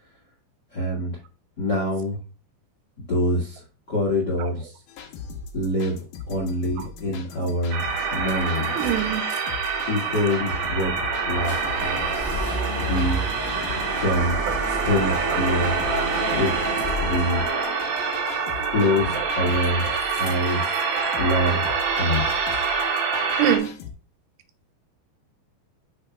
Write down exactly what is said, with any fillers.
and now those corridors live only in our memories. People with laughter, we can still hear if we close our eyes long enough. Hmm.